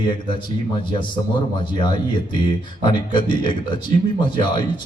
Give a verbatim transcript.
एकदाची माझ्या समोर माझी आई येते आणि कधी एकदाची मी माझ्या आईच्या